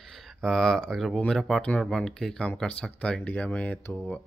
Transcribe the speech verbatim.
अगर वो मेरा पार्टनर बन के काम कर सकता है इंडिया में तो